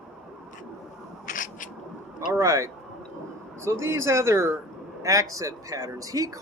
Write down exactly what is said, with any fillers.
All right. So these other accent patterns, he